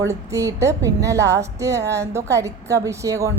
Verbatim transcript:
കൊളുത്തിയിട്ട് പിന്നെ ലാസ്റ്റ് എന്തോ കരിക്ക് അഭിഷേകം